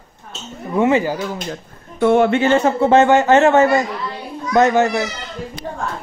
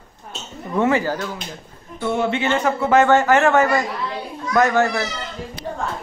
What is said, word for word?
घूमे जा रहे घूमे जा रहे तो अभी के लिए सबको बाय बाय। अरे bye bye bye bye bye.